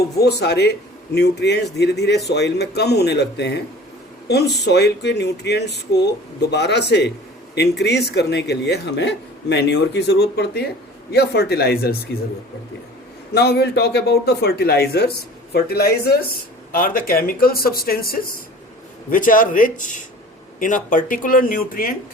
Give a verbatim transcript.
तो वो सारे न्यूट्रिएंट्स धीरे धीरे सॉइल में कम होने लगते हैं। उन सॉइल के न्यूट्रिएंट्स को दोबारा से इंक्रीज करने के लिए हमें मैन्योर की ज़रूरत पड़ती है या फर्टिलाइजर्स की ज़रूरत पड़ती है। Now we will talk about the fertilisers. Fertilisers are the chemical substances which are rich in a particular nutrient